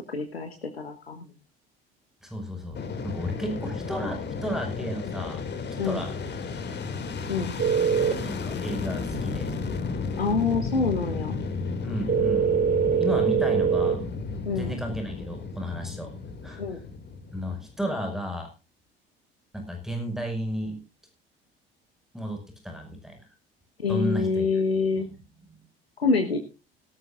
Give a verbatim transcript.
繰り返してたらかん。そうそうそう。なんか俺結構ヒトラー、ヒトラー系のさ、ヒトラーの映画好きで。ああ、そうなんや。うんうん。今は見たいのが全然関係ないけど、この話と。うん、あのヒトラーがなんか現代に戻ってきたらみたいな。どんな人いる？えー、コメディ。